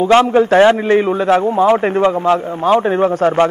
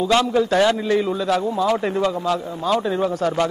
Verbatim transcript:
முகாம்கள் தயார் நிலையில் உள்ளதாகவும் மாவட்ட நிர்வாகம் மாவட்ட நிர்வாகம் சார்பாக